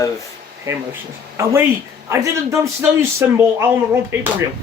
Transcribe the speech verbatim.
of hand motions. Oh wait, I did a dumb W symbol on the wrong pay-per-view.